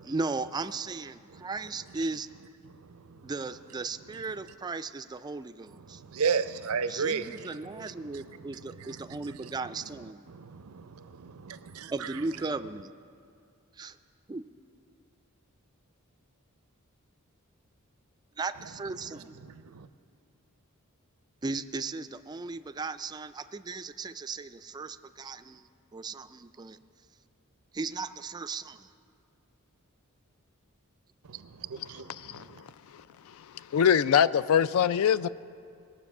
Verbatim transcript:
No, I'm saying Christ is the the Spirit of Christ is the Holy Ghost. Yes, I agree. Jesus of Nazareth is the is the only begotten Son of the new covenant. Not the first Son. It, it says the only begotten Son. I think there is a text that say the first begotten or something, but he's not the first Son. Who is not the first Son? He is the